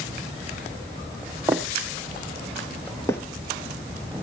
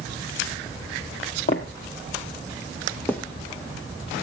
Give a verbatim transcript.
(no speech)